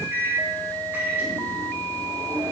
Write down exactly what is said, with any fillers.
(no speech)